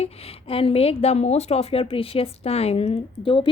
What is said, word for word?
And make the most of your precious time. जो भी